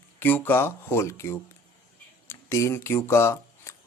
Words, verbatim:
Q का whole cube, तीन Q का